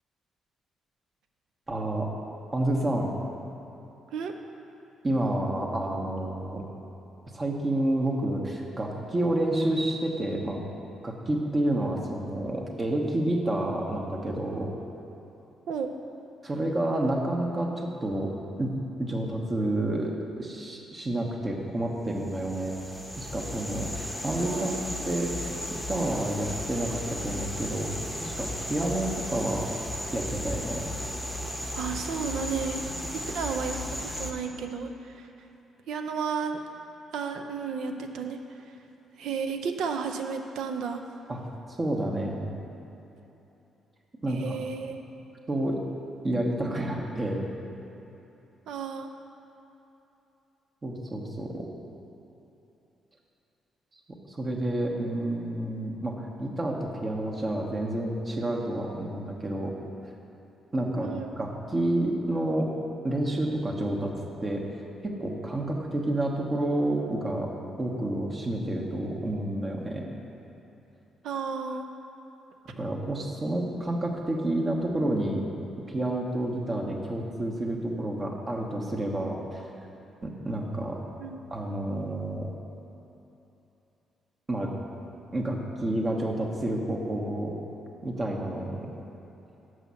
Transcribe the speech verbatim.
あ、安住さん、ん今、あの、最近僕、楽器を練習してて、まあ、楽器っていうのは、その、エレキギターなんだけど、お、それがなかなかちょっとん上達し、しなくて困ってるんだよね。確かその、安住さんってギターやってなかったと思うけど、確かピアノとかはやってたよね。あ、そうだね。ギターはやったことないけど、ピアノは、あ、うん、やってたね。へえ、ギター始めたんだ。あ、そうだね。なんか、へえ、ふとやりたくなって、あ、そうそうそう。そ、それで、うーん、まあ、ギターとピアノじゃ全然違うとは思うんだけど、なんかうん。楽器の練習とか上達って結構感覚的なところが多くを占めてると思うんだよね。あだからもしその感覚的なところにピアノとギターで共通するところがあるとすれば、んなんか、ー、うん、あのまあ、楽器が上達する方法みたいなの